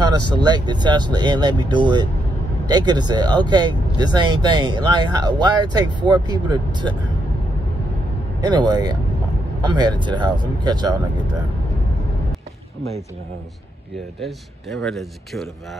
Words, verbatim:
trying to select the Tesla and let me do it. They could have said, okay, the same thing. Like, how, why did it take four people to... T anyway, I'm headed to the house. Let me catch y'all when I get there. I made it to the house. Yeah, that's, that right there just killed the vibe.